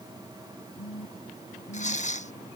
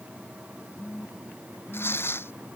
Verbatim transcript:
(no speech)